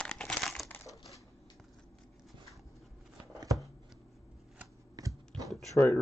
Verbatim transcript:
Detroit